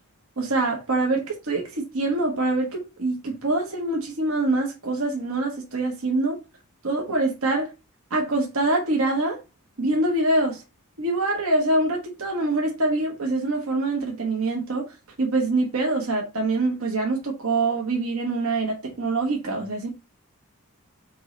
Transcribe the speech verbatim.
O sea, para ver que estoy existiendo, para ver que, y que puedo hacer muchísimas más cosas y no las estoy haciendo. Todo por estar acostada, tirada, viendo videos. Digo, arre, o sea, un ratito a lo mejor está bien, pues es una forma de entretenimiento y pues ni pedo, o sea, también pues ya nos tocó vivir en una era tecnológica, o sea, sí.